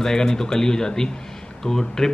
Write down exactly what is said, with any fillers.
रहेगा, नहीं तो कल ही हो जाती। तो ट्रिप